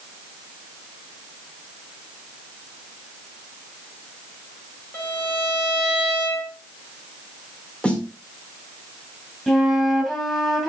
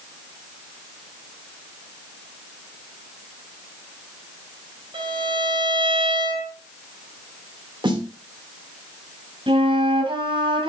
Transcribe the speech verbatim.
(no speech)